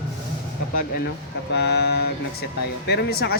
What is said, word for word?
kapag ano, kapag nag-set tayo. Pero minsan kasi